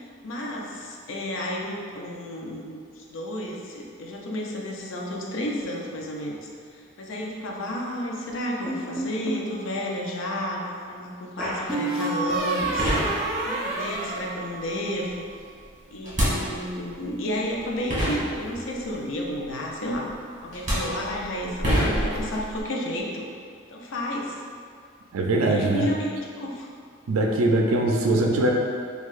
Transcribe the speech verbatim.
Mas, eh, aí uns dois eu já tomei essa decisão tem uns três anos mais ou menos. Mas aí eu ficava: "Ai, será que eu vou fazer? Tô velha já, com quase quarenta anos. Será que eu devo, será que eu não devo?". E e aí acabei que não sei se eu li em algum lugar, sei lá, alguém falou: "Ai, Raíssa, você vai passar de qualquer jeito, então faz". É E verdade, aí eu já né? meio de novo. Daqui daqui a uns se você tiver